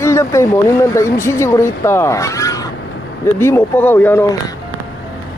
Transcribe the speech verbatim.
일 년 빼 못 있는데 임시직으로 있다. 이제 니 못 보가 왜하노?